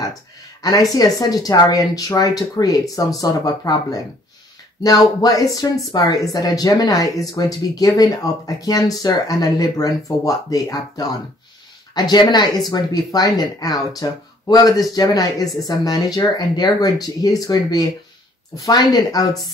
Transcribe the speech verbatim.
that. And I see a Sagittarian try to create some sort of a problem. Now, what is transpiring is that a Gemini is going to be giving up a Cancer and a Libran for what they have done. A Gemini is going to be finding out, uh, whoever this Gemini is, is a manager, and they're going to, he's going to be finding out